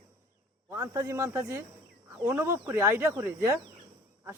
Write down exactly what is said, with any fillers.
আন্তাজি মান্তাজি অনুভব করি, আইডিয়া করি যে